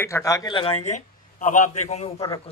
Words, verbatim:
हटा के लगाएंगे। अब आप देखोगे ऊपर रखो